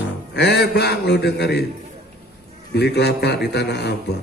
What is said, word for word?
Eh bang, lo dengerin, beli kelapa di Tanah Abang.